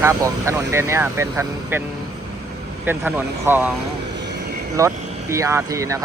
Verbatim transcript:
ครับผมถนนเลนเนี่ยเป็นเป็นเป็นถนนของรถ บี อาร์ ที นะครับ